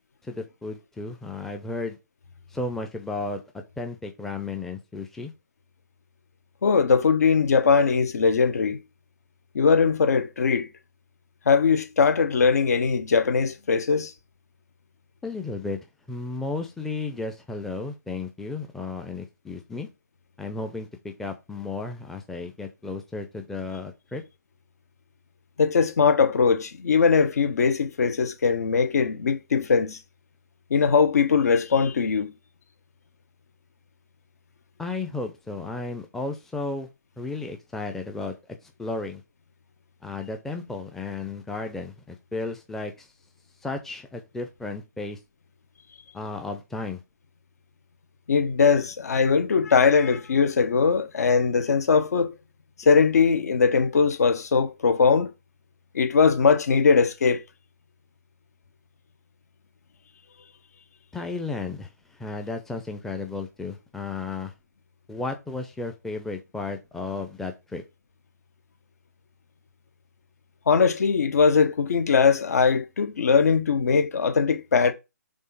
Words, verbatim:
to the food too. Uh, I've heard so much about authentic ramen and sushi. Oh, the food in Japan is legendary. You are in for a treat. Have you started learning any Japanese phrases? A little bit. Mostly just hello, thank you, uh, and excuse me. I'm hoping to pick up more as I get closer to the trip. That's a smart approach. Even a few basic phrases can make a big difference in how people respond to you. I hope so. I'm also really excited about exploring uh, the temple and garden. It feels like such a different pace uh, of time. It does. I went to Thailand a few years ago, and the sense of uh, serenity in the temples was so profound. It was much needed escape. Thailand, uh, that sounds incredible too. Uh, what was your favorite part of that trip? Honestly, it was a cooking class I took learning to make authentic pad